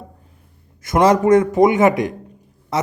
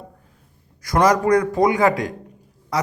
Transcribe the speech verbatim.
সোনারপুরের পোলঘাটে